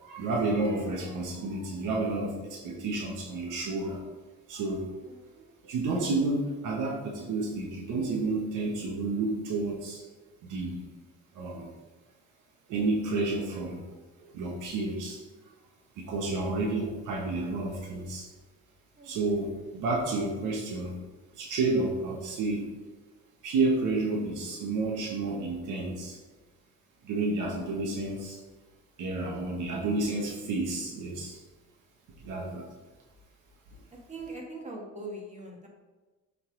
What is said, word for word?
You have a lot of responsibility, you have a lot of expectations on your shoulder. So you don't even at that particular stage, you don't even tend to even look towards the um, any pressure from your peers because you're already occupied with a lot of things. So back to your question, straight up, I would say peer pressure is much more intense during the adolescence era or the adolescence phase. Yes, that's that. I think I think I'll go with you on that.